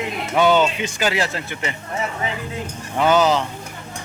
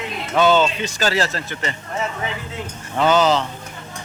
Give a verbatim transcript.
Oh, fish curry at ang chute. Oh.